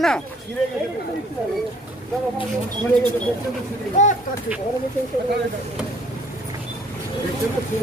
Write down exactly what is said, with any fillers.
না